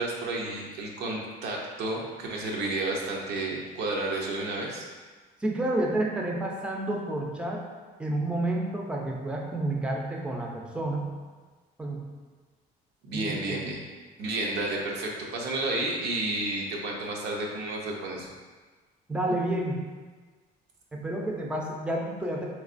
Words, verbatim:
por ahí el contacto que me serviría bastante cuadrar eso de una vez. Sí, claro, ya te la estaré pasando por chat en un momento para que puedas comunicarte con la persona. Pues, Bien, bien, listo. bien. Bien, dale, perfecto. Pásamelo ahí y te cuento más tarde cómo me fue con eso. Dale, bien. Espero que te pase. Ya, tú- ya te